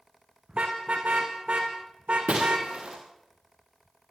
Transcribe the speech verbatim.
(no speech)